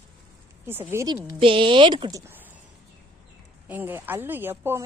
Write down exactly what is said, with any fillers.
Is a very bad குட்டி. எங்கள் அல்லு எப்போவுமே